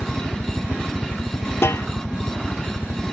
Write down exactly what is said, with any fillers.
(no speech)